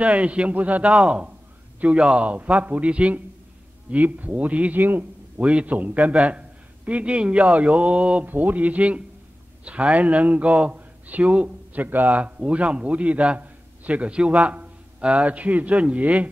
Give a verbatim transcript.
在行菩萨道，就要发菩提心，以菩提心为总根本，必定要有菩提心，才能够修这个无上菩提的这个修法，呃，去正业。